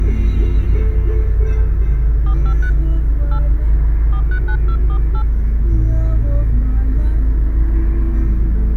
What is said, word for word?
(no speech)